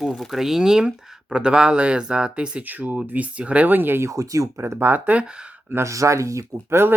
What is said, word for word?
був в Україні, продавали за тисячу двісті гривень, я її хотів придбати, на жаль, її купили.